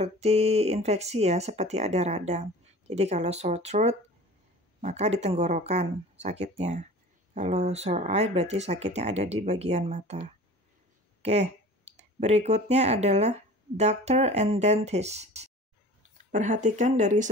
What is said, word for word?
seperti infeksi ya, seperti ada radang. Jadi kalau sore throat maka di tenggorokan sakitnya. Kalau sore eye berarti sakitnya ada di bagian mata. Oke, berikutnya adalah doctor and dentist. Perhatikan dari